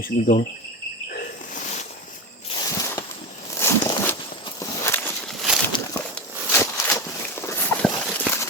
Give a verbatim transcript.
Let's go.